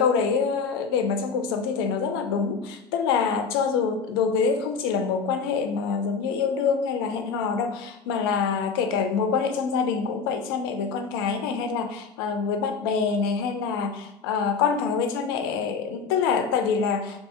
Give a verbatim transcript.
Câu đấy, ơ, để mà trong cuộc sống thì thấy nó rất là đúng. Tức là cho dù đối với không chỉ là mối quan hệ mà giống như yêu đương hay là hẹn hò đâu, mà là kể cả mối quan hệ trong gia đình cũng vậy, cha mẹ với con cái này, hay là, ờ, với bạn bè này, hay là, ờ, con cái với cha mẹ. Tức là tại vì là